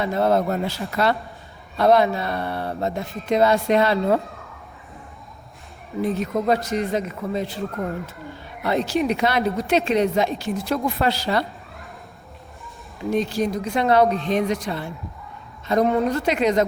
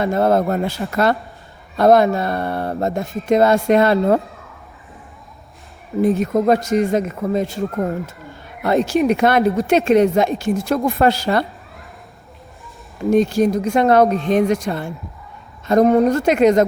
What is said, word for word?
abana b'abagwanashaka abana badafite base hano ni igikorwa ciza gikomeye cy'urukundo. Ikindi kandi gutekereza ikintu cyo gufasha ni ikintu gisa nkaho gihenze cyane. Hari umuntu utekereza